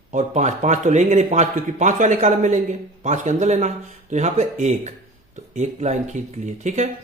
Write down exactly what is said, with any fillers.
और पांच, पांच तो लेंगे नहीं, पांच क्योंकि पांच वाले कॉलम में लेंगे, पांच के अंदर लेना है, तो यहाँ पे एक, तो एक लाइन खींच लिए, ठीक है।